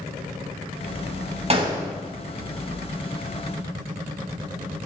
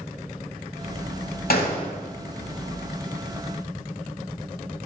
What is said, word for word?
(no speech)